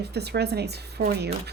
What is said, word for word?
If this resonates for you,